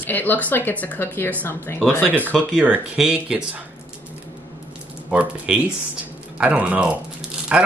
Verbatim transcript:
It looks like it's a cookie or something. It looks like a cookie or a cake. It's... or paste? I don't know.